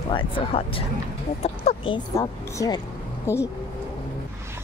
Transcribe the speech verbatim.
Why it's so hot? The tuk-tuk is so cute.